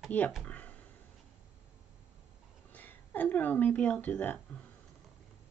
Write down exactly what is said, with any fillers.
Yep. I don't know, maybe I'll do that.